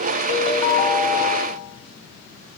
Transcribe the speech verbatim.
(no speech)